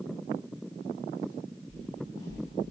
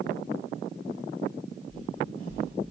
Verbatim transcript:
(no speech)